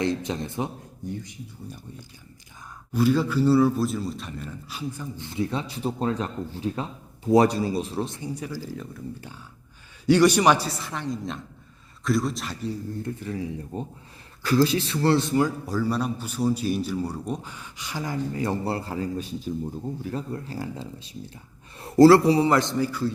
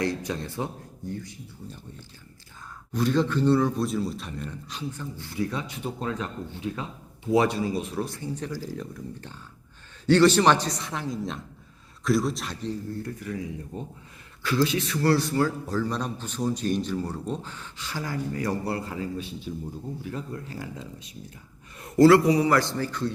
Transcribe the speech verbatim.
입장에서 이웃이 누구냐고 얘기합니다. 우리가 그 눈을 보지 못하면 항상 우리가 주도권을 잡고 우리가 도와주는 것으로 생색을 내려고 합니다. 이것이 마치 사랑인 양, 그리고 자기의 의의를 드러내려고 그것이 스물스물 얼마나 무서운 죄인 줄 모르고 하나님의 영광을 가리는 것인 줄 모르고 우리가 그걸 행한다는 것입니다. 오늘 본문 말씀의 그